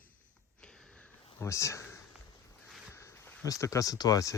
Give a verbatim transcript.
Ось. Ось така ситуація.